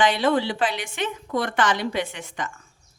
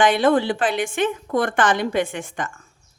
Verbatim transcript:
కడాయిలో ఉల్లిపాయలు వేసి కూర తాలింపు వేసేస్తా.